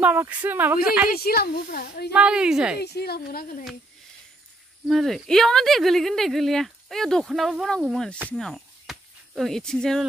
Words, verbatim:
माबाखौसो माबाखौ एसे लांबोफ्रा मारै जाय एसे लांबोनांगोनहाय मारै इयावनो दे गोलैगोन दे गोलैया ओइ दख'नाबो बनांगौमोन सिङाव ओं इथिंजायल'